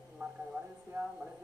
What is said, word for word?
Marca de Valencia, Valencia